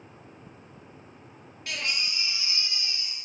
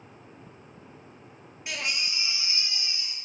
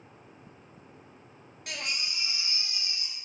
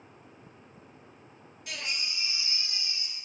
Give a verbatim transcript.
(no speech)